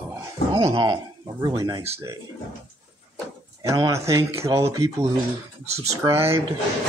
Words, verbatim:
All in all, a really nice day. And I want to thank all the people who subscribed,